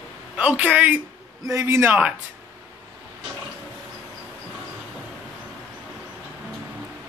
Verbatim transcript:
Okay, maybe not.